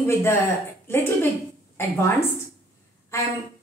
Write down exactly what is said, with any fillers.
With the little bit advanced, I am